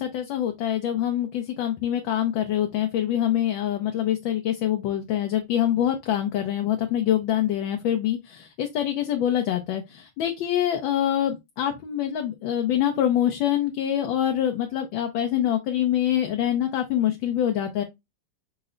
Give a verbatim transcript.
साथ ऐसा होता है जब हम किसी कंपनी में काम कर रहे होते हैं, फिर भी हमें अ, मतलब इस तरीके से वो बोलते हैं, जबकि हम बहुत काम कर रहे हैं, बहुत अपना योगदान दे रहे हैं, फिर भी इस तरीके से बोला जाता है। देखिए अ, आप मतलब अ, बिना प्रमोशन के और मतलब आप ऐसे नौकरी में रहना काफ़ी मुश्किल भी हो जाता है।